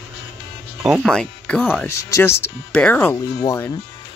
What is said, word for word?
Oh my gosh, just barely won.